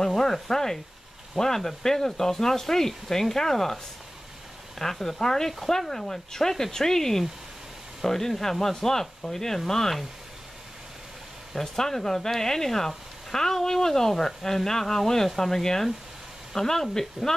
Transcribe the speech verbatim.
We weren't afraid. We had the biggest ghost in our street taking care of us. After the party, Clifford and I went trick-or-treating. So we didn't have much luck, but we didn't mind. It's time to go to bed anyhow. Halloween was over, and now Halloween has come again. I'm not, be not